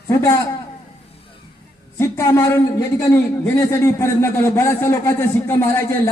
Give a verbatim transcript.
सुद्धा शिक्का मारून या ठिकाणी घेण्यासाठी प्रयत्न करतो. बऱ्याचशा लोकांचे शिक्का मारायचे